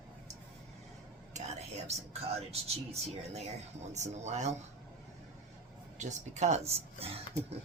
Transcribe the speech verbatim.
Gotta have some cottage cheese here and there once in a while, just because.